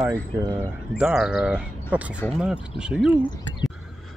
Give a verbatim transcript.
ik uh, daar uh, dat gevonden heb. Dus uh, joe.